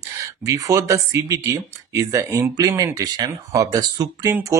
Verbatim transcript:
Before the C B T is the implementation of the Supreme Court